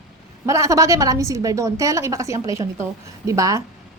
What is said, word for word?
Mara, sa bagay maraming silver doon. Kaya lang iba kasi ang presyo nito, 'di ba?